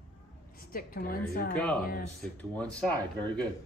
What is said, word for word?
Stick to there one side. There you go. Yes. Stick to one side. Very good.